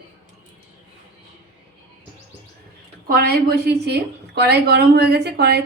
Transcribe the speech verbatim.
কড়াই বসিয়েছি, কড়াই গরম হয়ে গেছে, কড়াই